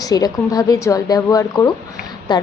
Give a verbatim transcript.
সেরকমভাবে জল ব্যবহার করো। তার